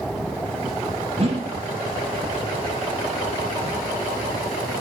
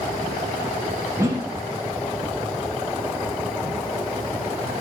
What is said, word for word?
(no speech)